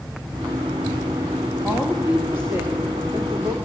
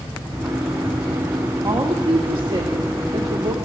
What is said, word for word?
All of these decisions, the